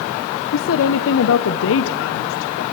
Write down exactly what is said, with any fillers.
Who said anything about the daytime?